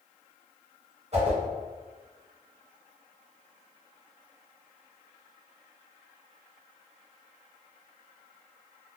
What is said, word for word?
(no speech)